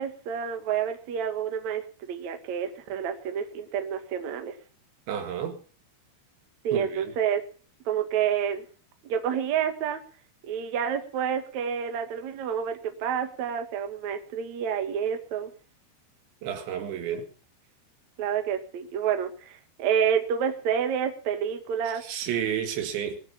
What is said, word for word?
uh, voy a ver si hago una maestría que es Relaciones Internacionales. Ajá. Sí, muy entonces bien. Como que yo cogí esa y ya después que la termine vamos a ver qué pasa, si hago mi maestría y eso. Ajá, muy bien. Claro que sí. Y bueno, eh, tuve series, películas. Sí, sí, sí.